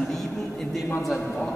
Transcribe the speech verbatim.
lieben, indem man sein Wort